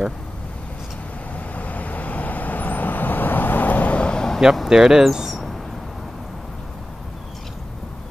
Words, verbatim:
Yep, there it is.